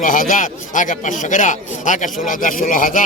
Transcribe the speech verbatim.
হাজার আগে পাঁচশো করে আগে ষোলো হাজার ষোলো হাজার